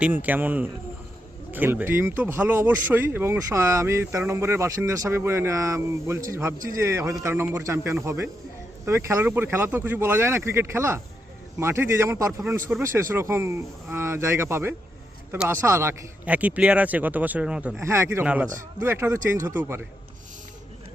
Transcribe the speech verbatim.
Team কেমন খেলবে? Team তো ভালো অবশ্যই, এবং আমি তেরো নম্বরের বাসিন্দা হিসাবে বলছি ভাবছি যে হয়তো তেরো নম্বর চ্যাম্পিয়ন হবে। তবে খেলার উপর, খেলা তো কিছু বলা যায় না, ক্রিকেট খেলা, মাঠে যে যেমন পারফরমেন্স করবে সে সেরকম জায়গা পাবে, তবে আশা রাখি। একই প্লেয়ার আছে গত বছরের মতন? হ্যাঁ একই রকম, দু একটা হয়তো চেঞ্জ হতেও পারে।